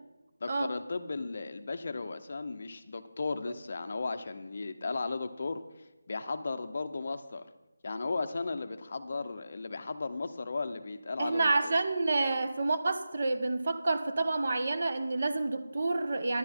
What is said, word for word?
دكتور اه الطب ال- البشري هو اساسا مش دكتور لسه، يعني هو عشان يتقال عليه دكتور بيحضر برضه ماستر. يعني هو اساسا اللي بيتحضر اللي بيحضر ماستر هو اللي بيتقال عليه احنا دكتور. عشان آه، في مصر بنفكر في طبقة معينة ان لازم دكتور يعني